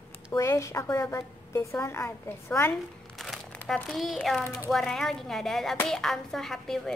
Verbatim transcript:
wish aku dapat this one or this one. Tapi um, warnanya lagi nggak ada. Tapi I'm so happy with